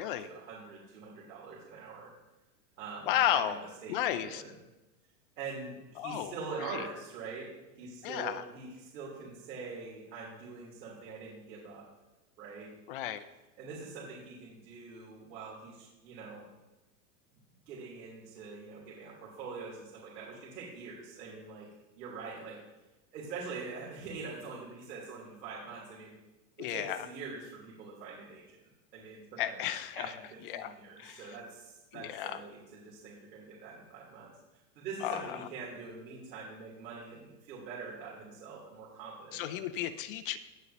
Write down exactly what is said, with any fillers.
Really? a hundred, two hundred dollars an hour, um, back in Wow, the state that I live nice. in. And he's Oh, still an great. artist, right? He's still Yeah, he still can say, "I'm doing something, I didn't give up," right? right. And this is something he can do while he's, you know, getting into, you know, giving out portfolios and stuff like that, which can take years. I mean, like, you're right, like, especially, you know, it's only been, he said it's only been five months. I mean, it takes Yeah. years for people to find an agent. I mean, sometimes ten, Yeah, fifteen years. So that's that's yeah. silly to just think you're gonna get that in five months. But this is something he Uh-huh. can do in the meantime to make money and feel better about himself and more confident. So he would be a teacher.